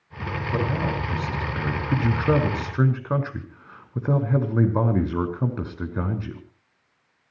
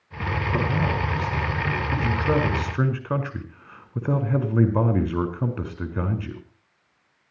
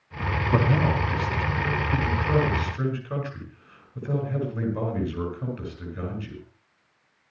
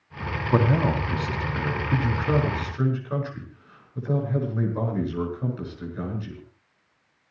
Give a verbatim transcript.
Perhaps could you travel to a strange country without heavenly bodies or a compass to guide you?